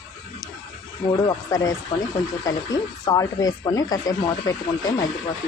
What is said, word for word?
మూడు ఒకసారి వేసుకొని కొంచెం కలిపి సాల్ట్ వేసుకొని కాసేపు మూత పెట్టుకుంటే మగ్గిపోతుంది.